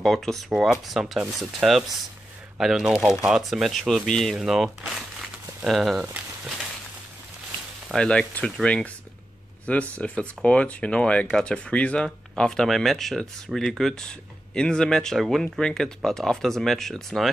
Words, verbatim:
about to throw up. Sometimes it helps. I don't know how hard the match will be, you know. Uh, I like to drink this if it's cold, you know. I got a freezer. After my match it's really good. In the match I wouldn't drink it, but after the match it's nice.